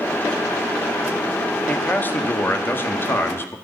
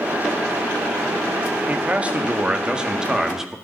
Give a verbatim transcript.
He passed the door a dozen times